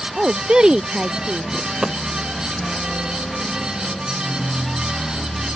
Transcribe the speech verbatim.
Oh, goody, cried Pete.